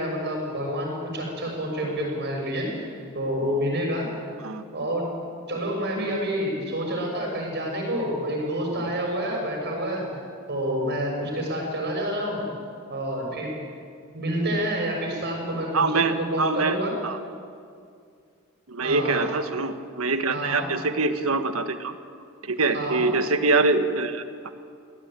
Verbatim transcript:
मतलब भगवान को कुछ अच्छा सोच करके तुम्हारे लिए, तो वो मिलेगा। हाँ। और चलो, मैं भी अभी सोच रहा था कहीं जाने को, एक दोस्त आया हुआ है, बैठा हुआ है, तो मैं उसके साथ चला जा रहा हूँ। और फिर मिलते हैं, या फिर शाम को मैं हाँ, तुमसे मैं तुमको हाँ, कॉल मैं करूंगा। हाँ, मैं हाँ ये कह रहा था, हाँ सुनो, मैं ये कह रहा था यार, हाँ जैसे कि एक चीज़ और बताते जाओ, ठीक है? हाँ कि हाँ जैसे कि यार अ